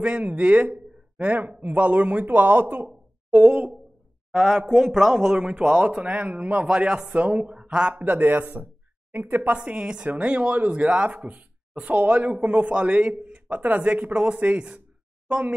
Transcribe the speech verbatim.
vender, né, um valor muito alto ou uh, comprar um valor muito alto, né, numa variação rápida dessa. Tem que ter paciência. Eu nem olho os gráficos, eu só olho, como eu falei, para trazer aqui para vocês. Somente